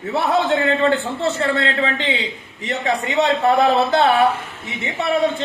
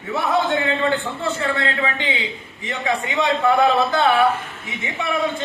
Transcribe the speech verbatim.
వివాహాలు జరిగినటువంటి సంతోషకరమైనటువంటి ఈ యొక్క శ్రీవారి పాదాల వద్ద ఈ దీపారాధన